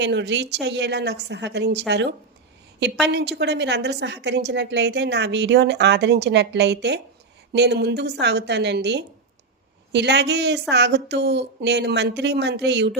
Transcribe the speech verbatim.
నేను రీచ్ అయ్యేలా నాకు సహకరించారు. ఇప్పటి నుంచి కూడా మీరు అందరూ సహకరించినట్లయితే, నా వీడియోని ఆదరించినట్లయితే నేను ముందుకు సాగుతానండి. ఇలాగే సాగుతూ నేను మంత్లీ మంత్లీ యూట్యూబ్